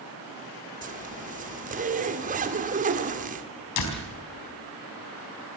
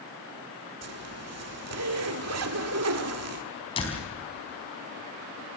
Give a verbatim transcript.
(no speech)